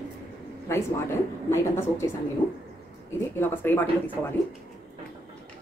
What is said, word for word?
Rice water night అంతా soak చేశాను నేను. ఇది ఇలా ఒక స్ప్రే బాటిల్లో తీసుకోవాలి.